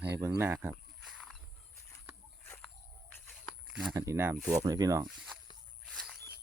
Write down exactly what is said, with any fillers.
ให้เบื้องหน้าครับหน้าที่น้ำท่วมเลยพี่น้อง